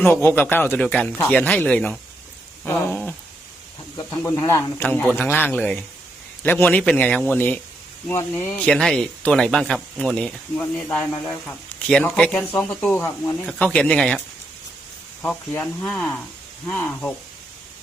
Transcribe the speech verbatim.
หกหกกับเก้าตัวเดียวกันเขียนให้เลยเนาะอ๋อทั้งบนทั้งล่างทั้งบนทั้งล่างเลยแล้วงวดนี้เป็นไงครับงวดนี้งวดนี้เขียนให้ตัวไหนบ้างครับงวดนี้งวดนี้ได้มาแล้วครับเขียนเขาเขียนสองประตูครับงวดนี้เขาเขียนยังไงครับเขาเขียนห้าห้าหก